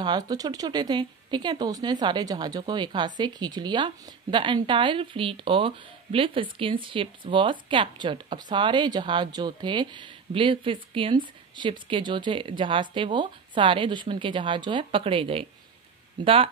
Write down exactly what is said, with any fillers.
जहाज तो छोटे छोटे थे, ठीक है, तो उसने सारे जहाज़ों को एक हाथ से खींच लिया। The entire fleet of ब्लिफस्किन्स ships was captured. अब सारे जहाज जो थे ब्लिफस्किन्स शिप्स के जो थे जहाज थे वो सारे दुश्मन के जहाज जो है पकड़े गए। द